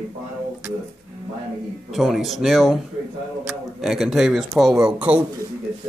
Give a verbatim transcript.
Tony Snell and Contavious Paul Cope.